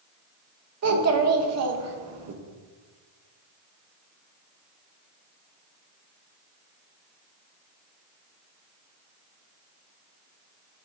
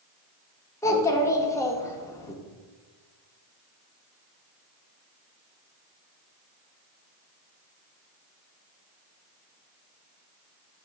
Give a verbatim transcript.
The dirty thing.